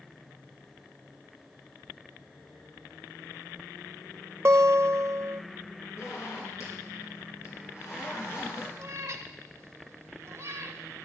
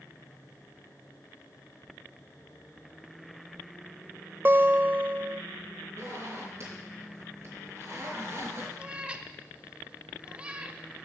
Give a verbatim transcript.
(no speech)